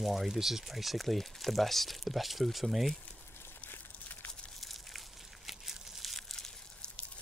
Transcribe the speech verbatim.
why this is basically the best, the best food for me.